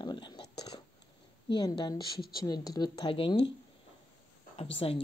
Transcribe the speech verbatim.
ለምትሉ ያንዳንድ ሺችን እድል ብታገኝ አብዛኛው